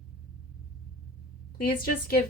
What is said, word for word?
Please just give